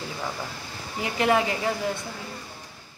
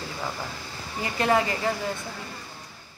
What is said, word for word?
Sige, Papa. Ingat ka lagi, God bless.